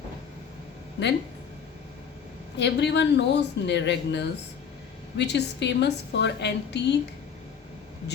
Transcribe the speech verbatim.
Then everyone knows Regner's, which is famous for antique